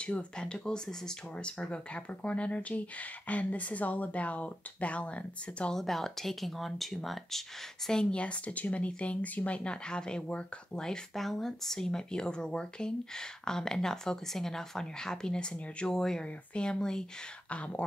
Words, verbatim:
Two of Pentacles. This is Taurus, Virgo, Capricorn energy. And this is all about balance. It's all about taking on too much, saying yes to too many things. You might not have a work-life balance, so you might be overworking um, and not focusing enough on your happiness and your joy or your family um, or